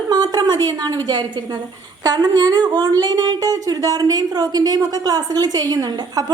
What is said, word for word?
മാത്രം മതി എന്നാണ് വിചാരിച്ചിരുന്നത്. കാരണം ഞാൻ ഓൺലൈനായിട്ട് ചുരിദാറിൻ്റെയും ഫ്രോക്കിൻ്റെയും ഒക്കെ ക്ലാസ്സുകൾ ചെയ്യുന്നുണ്ട്. അപ്പോൾ